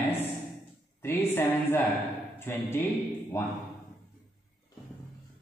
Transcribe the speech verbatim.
three sevens are twenty-one.